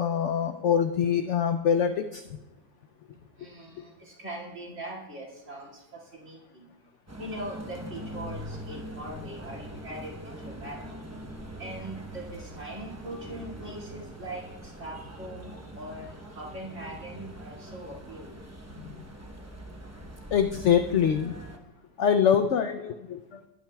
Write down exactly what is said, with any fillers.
uh, or the uh, Baltics. Mm, Scandinavia sounds fascinating. You know, the cathedrals in Norway are incredibly dramatic, and the design and culture in places like Stockholm or Copenhagen are so appealing. Exactly. I love the idea of different